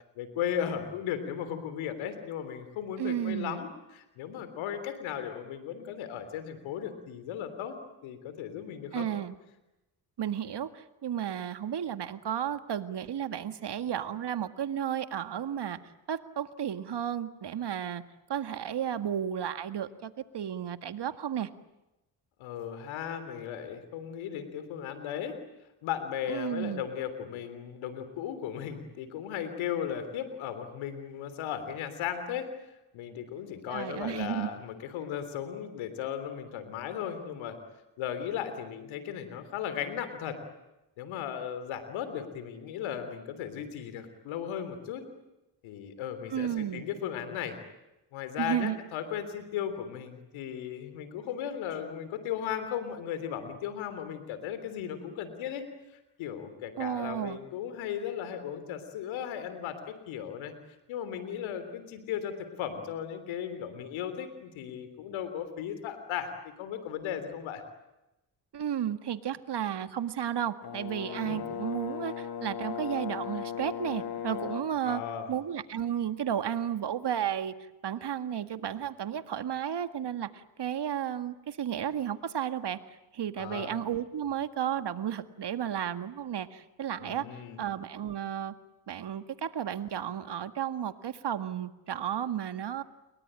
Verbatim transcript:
Về quê ở cũng được nếu mà không có việc ấy, nhưng mà mình không muốn về quê lắm. Ừm. Nếu mà có cái cách nào để mà mình vẫn có thể ở trên thành phố được thì rất là tốt, thì có thể giúp mình được không? À, mình hiểu, nhưng mà hổng biết là bạn có từng nghĩ là bạn sẽ dọn ra một cái nơi ở mà ít tốn tiền hơn để mà có thể, a, bù lại được cho cái tiền, à, trả góp hông nè? Ờ ha, mình lại không nghĩ đến cái phương án đấy. Bạn bè với lại Ừm. đồng nghiệp của mình, đồng nghiệp cũ của mình thì cũng hay kêu là "Khiếp, ở một mình mà sao ở cái nhà sang thế?" Mình thì cũng chỉ coi Trời nó, gọi ơi! là, một cái không gian sống để cho nó mình thoải mái thôi, nhưng mà giờ nghĩ lại thì mình thấy cái này nó khá là gánh nặng thật. Nếu mà giảm bớt được thì mình nghĩ là mình có thể duy trì được lâu hơn một chút, thì, ờ, mình sẽ suy tính Ừm. cái phương án này. Ngoài ra nhá, cái thói quen chi tiêu của mình thì mình cũng không biết là mình có tiêu hoang không? Mọi người thì bảo mình tiêu hoang mà mình cảm thấy là cái gì nó cũng cần thiết ấy. Kiểu, kể Ờ. cả là mình cũng hay rất là hay uống trà sữa, hay ăn vặt các kiểu này, nhưng mà mình nghĩ là cứ chi tiêu cho thực phẩm, cho những cái, kiểu, mình yêu thích thì cũng đâu có phí phạm tả, thì không biết có vấn đề gì không bạn? Ừm, thì chắc là không sao đâu, tại vì ai cũng muốn á là trong cái giai đoạn là stress nè, rồi cũng, ơ, Ờ. muốn là ăn những cái đồ ăn vỗ về bản thân nè, cho bản thân cảm giác thoải mái á, cho nên là cái, ơ, cái suy nghĩ đó thì hổng có sai đâu bạn. Thì tại vì ăn Ờ. uống nó mới có động lực để mà làm, đúng hông nè? Với lại á, Ừm. ờ, bạn, ờ, bạn cái cách mà bạn chọn ở trong một cái phòng trọ mà nó